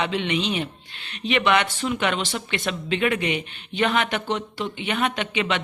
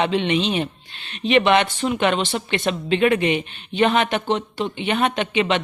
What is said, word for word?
काबिल नहीं है। ये बात सुनकर वो सब के सब बिगड़ गए। यहाँ तक को तो यहाँ तक के बद